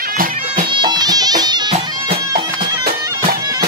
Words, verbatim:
(no speech)